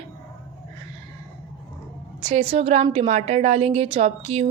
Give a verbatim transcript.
छः सौ ग्राम टमाटर डालेंगे चॉप की हुई।